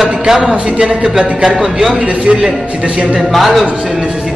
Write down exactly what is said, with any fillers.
Platicamos, así tienes que platicar con Dios y decirle si te sientes mal o si necesitas